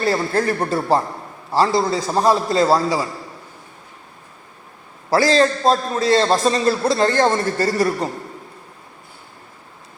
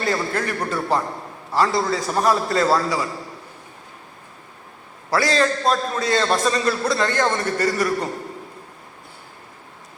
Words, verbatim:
அவன் கேள்விப்பட்டிருப்பான். ஆண்டவருடைய சமகாலத்திலே வாழ்ந்தவன். பழைய ஏற்பாட்டினுடைய வசனங்கள் கூட நிறைய அவனுக்கு தெரிந்திருக்கும்.